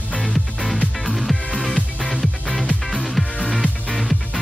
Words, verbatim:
(no speech)